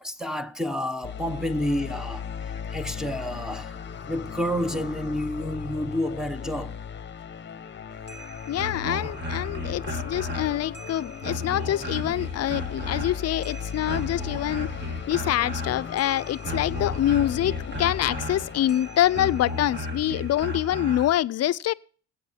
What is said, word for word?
start uh, pumping the uh, extra uh, rip curls, and then you, you you do a better job. Yeah, and and it's just uh, like uh, it's not just even uh, as you say, it's not just even the sad stuff. Uh, it's like the music can access internal buttons we don't even know existed.